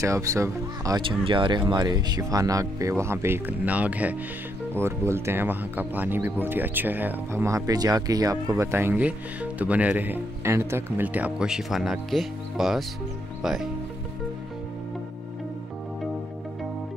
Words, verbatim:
आप सब आज हम जा रहे हैं हमारे शिफा नाग पे। वहाँ पे एक नाग है और बोलते हैं वहाँ का पानी भी बहुत ही अच्छा है। अब हम वहाँ पे जाके ही आपको बताएंगे, तो बने रहे एंड तक। मिलते हैं आपको शिफा नाग के पास। बाय।